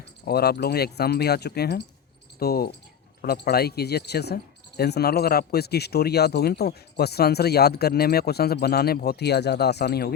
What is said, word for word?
और आप लोगों के एग्ज़ाम भी आ चुके हैं, तो थोड़ा पढ़ाई कीजिए अच्छे से, टेंशन ना लो। अगर आपको इसकी स्टोरी याद होगी तो क्वेश्चन आंसर याद करने में या क्वेश्चन आंसर बनाने बहुत ही ज़्यादा आसानी होगी।